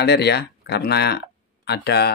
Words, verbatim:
ngalir ya, karena ada